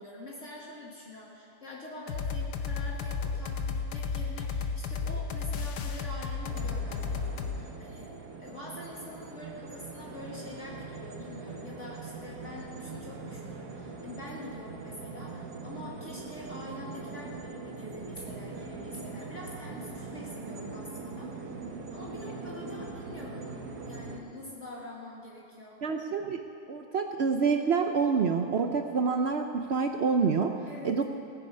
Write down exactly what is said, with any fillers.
Mesela şöyle düşünüyorum, ya acaba böyle zihni kararlı ve takip etmek yerine, işte, o mesela kader âlemi oluyor ya, hani, eee, bazen insanın böyle kafasına böyle şeyler geliyor, bilmiyorum ya da, işte, ben şunu çok düşünüyorum, hani, ben gidiyorum mesela ama keşke ailemdekiler de benimle gezebilseler, gelebilseler. Biraz kendimi suçlu hissediyorum aslında ama bir noktada da bilmiyorum, yani, nasıl davranmam gerekiyor? Yani, şöyle, ortak, ııı, zevkler olmuyor, ortak zamanlar müsait olmuyor. E, do